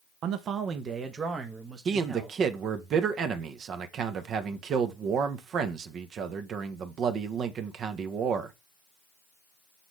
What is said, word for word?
On the following day, a drawing room was He and held. the kid were bitter enemies on account of having killed warm friends of each other during the bloody Lincoln County War.